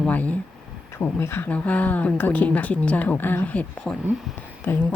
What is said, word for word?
ไว้ถูกไหมคะแล้วก็คุณก็คิดแบบนี้ถูกอ้างเหตุผลแต่จริง